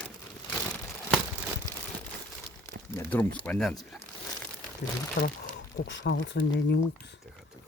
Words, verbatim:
Не, друм складнянц, бля. Ти бачила, кукшал за не нюкс. Тихо, тихо.